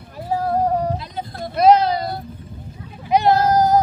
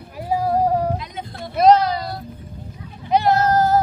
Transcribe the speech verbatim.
Hello. Hello. Hello.